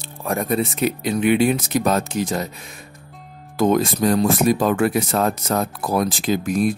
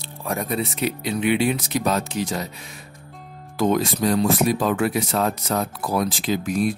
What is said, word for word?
और अगर इसके इंग्रेडिएंट्स की बात की जाए तो इसमें मूसली पाउडर के साथ साथ कॉन्च के बीज,